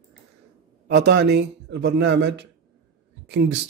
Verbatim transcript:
أعطاني البرنامج كينغستون